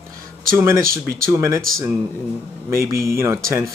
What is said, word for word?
Two minutes should be two minutes, and, and maybe, you know, ten,